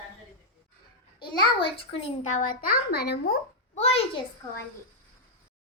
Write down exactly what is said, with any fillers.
ఇలా ఒలుచుకున్న తర్వాత మనము బాయిల్ చేసుకోవాలి.